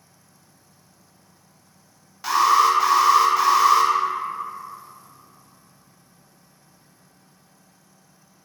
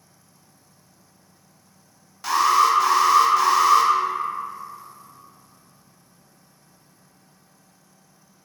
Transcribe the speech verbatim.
(no speech)